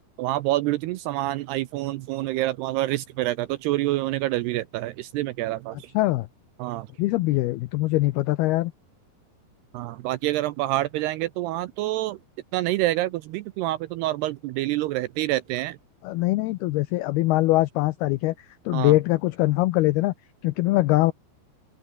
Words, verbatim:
तो वहाँ बहुत भीड़ होती है ना, सामान आईफोन फोन वगैरह तुम्हारा थोड़ा रिस्क पे रहता है, तो चोरी वोरी होने का डर भी रहता है, इसलिए मैं कह रहा था। अच्छा, हाँ। ये सब भी है, ये तो मुझे नहीं पता था यार। हाँ बाकी अगर हम पहाड़ पे जाएंगे तो वहाँ तो इतना नहीं रहेगा कुछ भी, क्योंकि वहाँ पे तो नॉर्मल डेली लोग रहते ही रहते हैं। अ, नहीं नहीं, तो जैसे अभी मान लो आज पांच तारीख है, तो हाँ डेट का कुछ कंफर्म कर लेते ना, क्योंकि मैं गाँव